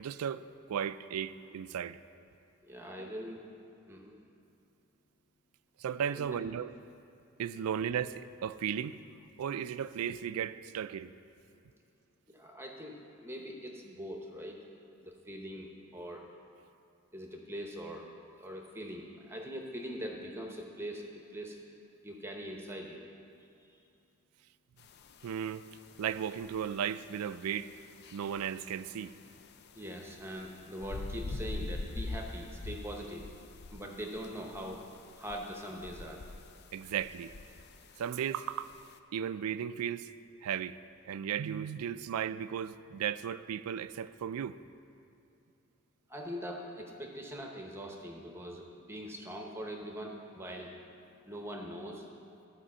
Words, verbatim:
Just a quiet ache inside. Yeah, I will. Mhm. Sometimes I wonder, is loneliness a feeling or is it a place we get stuck in? Yeah, I think maybe it's both, right? The feeling, or is it a place, or or a feeling? I think a feeling that becomes a place, a place you carry inside you. Hmm, like walking through a life with a weight no one else can see. Yes, and the world keeps saying that be happy, stay positive, but they don't know how hard the some days are. Exactly. Some days, even breathing feels heavy, and yet you still smile because that's what people accept from you. I think the expectation are exhausting because being strong for everyone while no one knows,